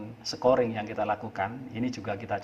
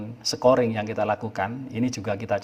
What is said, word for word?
scoring yang kita lakukan, ini juga kita